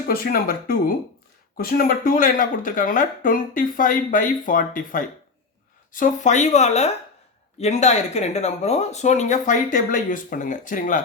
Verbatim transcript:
question number two. Question number two ல என்ன கொடுத்திருக்காங்கன்னா twenty-five by forty-five. So five ஆல end ஆயிருக்கு ரெண்டு நம்பரும். ஸோ நீங்கள் ஃபைவ் டேபிளை யூஸ் பண்ணுங்கள் சரிங்களா.